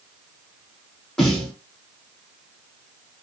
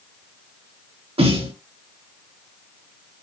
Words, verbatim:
(no speech)